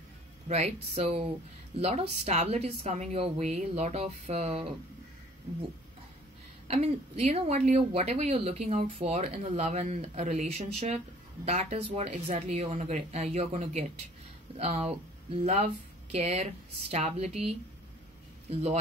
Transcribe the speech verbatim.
right? So a lot of stability is coming your way, a lot of uh, I mean, you know what, Leo, whatever you're looking out for in a love and a relationship, that is what exactly you're gonna get, uh, you're gonna get. Uh, love, care, stability, loyalty.